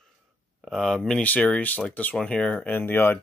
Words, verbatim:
uh, miniseries like this one here, and the odd